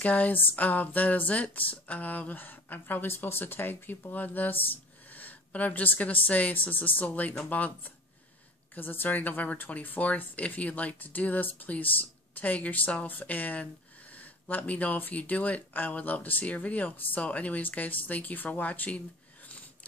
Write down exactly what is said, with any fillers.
guys, um, that is it. Um, I'm probably supposed to tag people on this, but I'm just going to say, since it's so late in the month, because it's already November twenty-fourth, if you'd like to do this, please tag yourself and let me know if you do it. I would love to see your video. So anyways, guys, thank you for watching.